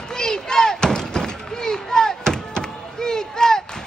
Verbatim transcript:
Defense! Defense! Defense!